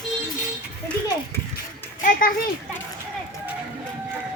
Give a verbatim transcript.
এদিকে এই তাসি